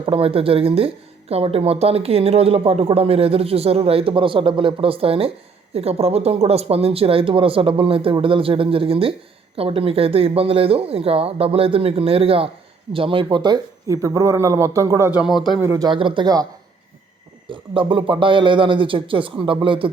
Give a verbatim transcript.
చెప్పడం అయితే జరిగింది. కాబట్టి మొత్తానికి ఇన్ని రోజుల పాటు కూడా మీరు ఎదురు చూశారు రైతు భరోసా డబ్బులు ఎప్పుడు వస్తాయని. ఇక ప్రభుత్వం కూడా స్పందించి రైతు భరోసా డబ్బులను అయితే విడుదల చేయడం జరిగింది. కాబట్టి మీకు అయితే ఇబ్బంది లేదు, ఇంకా డబ్బులు అయితే మీకు నేరుగా జమ అయిపోతాయి. ఈ ఫిబ్రవరి నెల మొత్తం కూడా జమ అవుతాయి. మీరు జాగ్రత్తగా డబ్బులు పడ్డాయా లేదా అనేది చెక్ చేసుకుని డబ్బులు అయితే